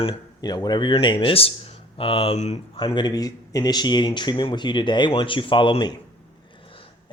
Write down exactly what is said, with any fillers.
you know, whatever your name is, um, I'm going to be initiating treatment with you today once you follow me.